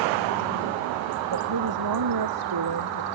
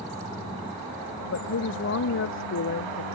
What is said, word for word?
But he was long enough to be able to